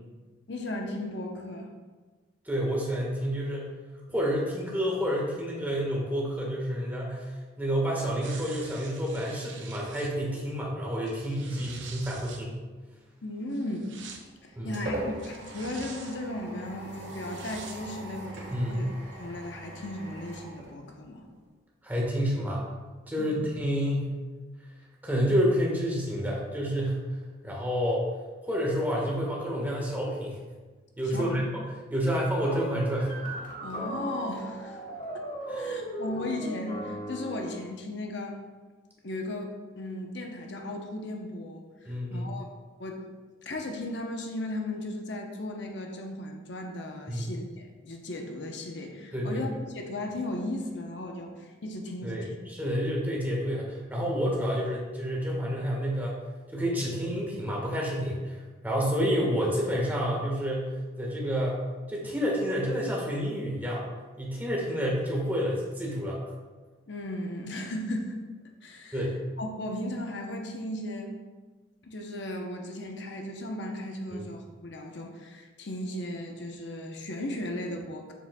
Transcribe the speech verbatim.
你喜欢听播客？对，我喜欢听，就是或者是听歌，或者是听那个那种播客，就是人家那个我把小林说，就是小林说本来视频嘛，他也可以听嘛，然后我就听，一直一直听，反复听。嗯，你嗯还除了就是这种比较比较带知识类或者是嗯，那个，还听什么类型的播客吗？还听什么？就是嗯听，可能就是偏知识型的，就是然后或者是我耳机会放各种各样的小品，有时候还放，小有时候还放过《甄嬛传》。哦，我我以前就是我以前听那个有一个嗯电台叫凹凸电波，然后嗯嗯我开始听他们是因为他们就是在做那个《甄嬛传》的系嗯，列，就是解读的系列，我觉得他们对对解读还挺有意思的，然后我就一直听一直听。对，是的，就是对接对的。然后我主要就是就是《甄嬛传》，还有那个就可以只听音频嘛，不看视频。然后所以我基本上就是在这个就听着听着，真的像学英语一样，你听着听着就会了，记住了。嗯，对，我我平常还会听一些，就是我之前开就上班开车的时候嗯。很无聊，就听一些就是玄学类的播客。